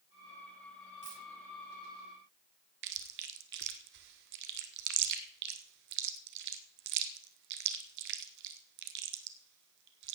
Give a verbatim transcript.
(no speech)